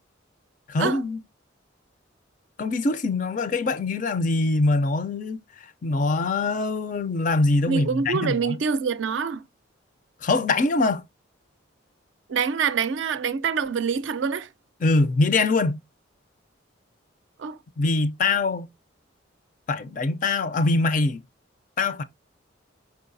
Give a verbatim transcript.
Ơ, Không, con virus thì nó là gây bệnh chứ làm gì mà nó nó làm gì đâu, mình mình uống đánh thuốc được để nó. mình tiêu diệt nó. Không đánh nữa mà. Đánh là đánh à, đánh tác động vật lý thật luôn á? Ừ, nghĩa đen luôn. Ô, Vì tao phải đánh tao, à vì mày, tao phải